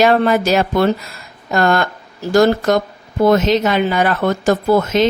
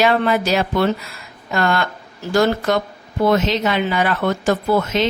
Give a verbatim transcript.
यामध्ये आपण दोन कप पोहे घालणार आहोत. तर पोहे